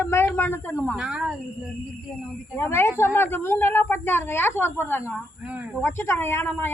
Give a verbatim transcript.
மயிர் மண்ணு தரணுமா? வயசு மூணு எல்லாம் பட்டினா இருக்கு. யார் சோறு போடுறாங்க? வச்சுட்டாங்க யானெல்லாம்.